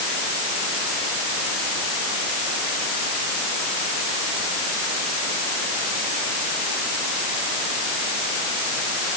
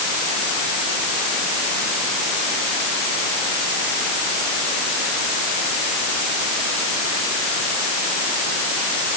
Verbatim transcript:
(no speech)